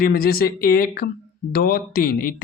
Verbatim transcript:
में जैसे एक दो तीन